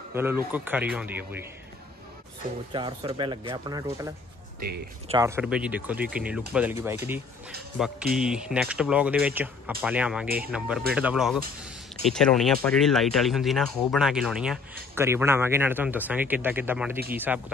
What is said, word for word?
मतलब लुक खरी आती है पूरी। सो चार सौ रुपया लग्या अपना टोटल, तो चार सौ रुपये जी देखो तुम कितनी लुक बदल गई बाइक की। बाकी नैक्सट व्लॉग के आप लियावांगे नंबर प्लेट का व्लॉग। इत्थे लानी आप जी लाइट वाली होंगी ना, वो बना के लानी है, घरे बनावांगे, नाले तुहानूं दस्सांगे किद्दां किद्दां बनदी, की हिसाब